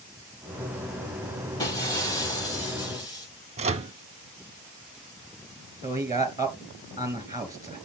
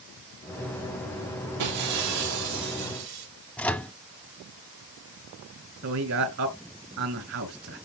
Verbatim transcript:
So he got up on the house.